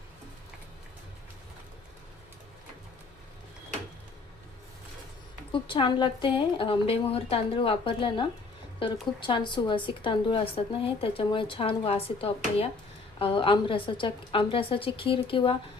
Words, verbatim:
खूप छान लागते हे आंबेमोहर तांदूळ वापरला ना तर खूप छान सुवासिक तांदूळ असतात ना हे, त्याच्यामुळे छान वास येतो आपल्या या आमरसाच्या आमरसाची खीर किंवा